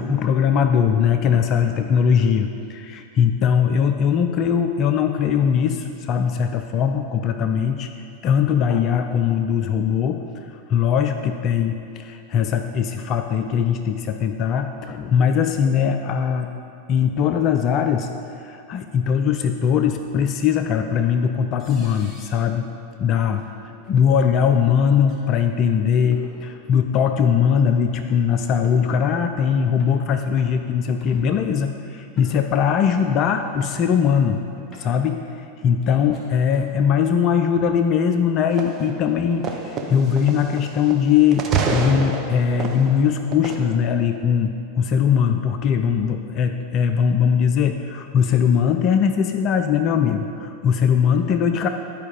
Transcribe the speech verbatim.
um programador, né, que é nessa área de tecnologia. Então, eu, eu não creio, eu não creio nisso, sabe, de certa forma, completamente, tanto da I A como dos robôs. Lógico que tem essa, esse fato aí que a gente tem que se atentar, mas assim, né, a, em todas as áreas, em todos os setores, precisa, cara, para mim, do contato humano, sabe, da, do olhar humano para entender, do toque humano ali, tipo, na saúde. O cara, ah, tem robô que faz cirurgia aqui, não sei o que, beleza. Isso é para ajudar o ser humano, sabe? Então, é, é mais uma ajuda ali mesmo, né? E, e também eu vejo na questão de, de é, diminuir os custos, né, ali com, com o ser humano. Porque, vamos, é, é, vamos, vamos dizer, o ser humano tem as necessidades, né, meu amigo? O ser humano tem dor de cabeça.